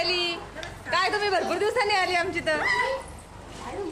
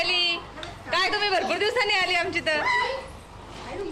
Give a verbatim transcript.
काय तुम्ही भरपूर दिवसांनी आली आमची तर